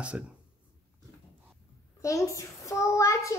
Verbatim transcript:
Thanks for watching.